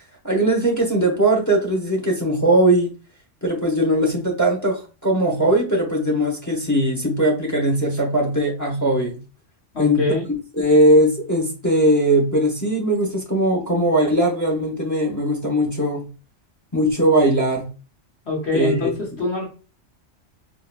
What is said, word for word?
Algunos dicen que es un deporte, otros dicen que es un hobby, pero pues yo no lo siento tanto como hobby, pero pues digamos que sí, sí puede aplicar en cierta parte a hobby. Ok. Entonces, este, pero sí me gusta es como, como bailar, realmente me, me gusta mucho, mucho bailar. Ok, Eh, entonces tú no.